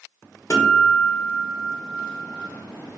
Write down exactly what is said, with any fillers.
(no speech)